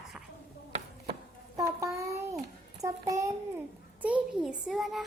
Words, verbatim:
ค่ะต่อไปจะเป็นจี้ผีเสื้อนะคะ